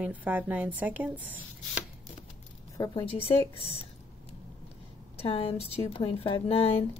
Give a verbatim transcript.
zero point five nine seconds. four point two six times two point five nine